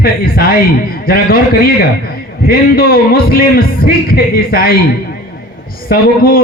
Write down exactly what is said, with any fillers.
ईसाई, जरा गौर करिएगा, हिंदू मुस्लिम सिख ईसाई सबको